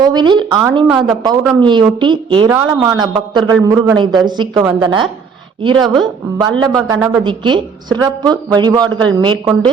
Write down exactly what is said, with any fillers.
கோவிலில் ஆனி மாத பௌர்ணமியையொட்டி ஏராளமான பக்தர்கள் முருகனை தரிசிக்க வந்தனர். இரவு வல்லப கணபதிக்கு சிறப்பு வழிபாடுகள் மேற்கொண்டு